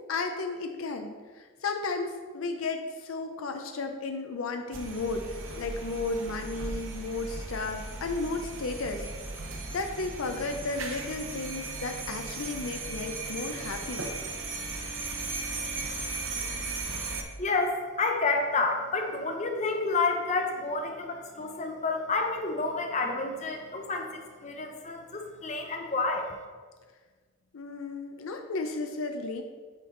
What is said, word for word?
I think it can. Sometimes we get so caught up in wanting more, like more money, more stuff, and more status, that we forget the little things that actually make life more happy. Yes, I get that. But don't you think life gets boring if it's too simple? I mean, no big adventure, no fancy experiences, just plain and quiet. Mm, not necessarily.